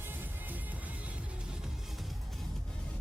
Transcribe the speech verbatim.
(no speech)